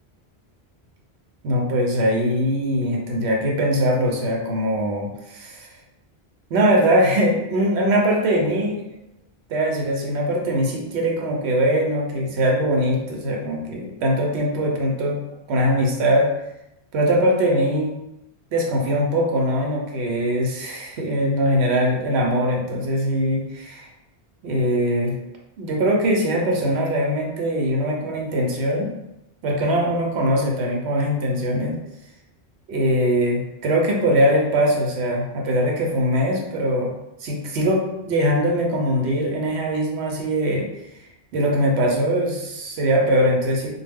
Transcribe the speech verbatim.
No, pues ahí tendría que pensarlo, o sea, como... No, ¿verdad? Un- Una parte de mí, te voy a decir así, una parte de mí sí quiere como que, bueno, que sea algo bonito, o sea, como que tanto tiempo de pronto con esa amistad, pero otra parte de mí desconfía un poco, ¿no? En lo que es, en lo general, el amor, entonces sí, eh, yo creo que si esa persona realmente, y uno ve con la intención, porque uno, uno conoce también con las intenciones, eh, creo que podría dar el paso, o sea, a pesar de que fue un mes, pero si sigo dejándome como hundir en ese abismo así de, de lo que me pasó, sería peor. Entonces, sí